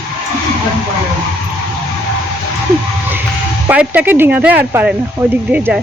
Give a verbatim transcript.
পাইপটাকে ডিঙাতে আর পারে না, ওই দিক দিয়ে যায়।